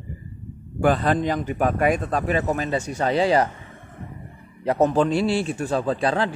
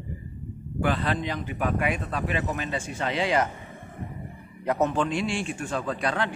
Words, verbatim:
bahan yang dipakai, tetapi rekomendasi saya ya ya kompon ini gitu sahabat, karena